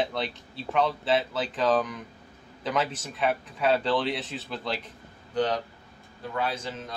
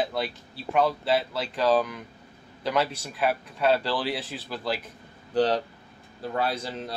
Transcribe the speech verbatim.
like you probably that like um there might be some cap compatibility issues with like the the Ryzen. Uh,